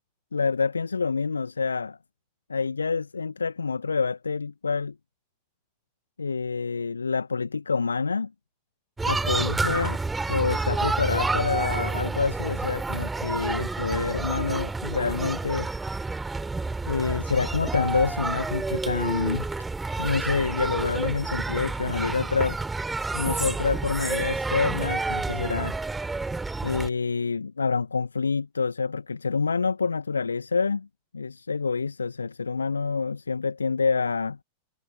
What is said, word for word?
La verdad pienso lo mismo, o sea, ahí ya es- entra como otro debate el cual eh, la política humana eh, creo que está basada en bases eh, muy realmente eh, por aquí no tan básicas, tan dentro de, de lo que se puede poner otras, unas otras formas de hacerlas en las que eh, habrá un conflicto, o sea, porque el ser humano por naturaleza es egoísta, o sea, el ser humano siempre tiende a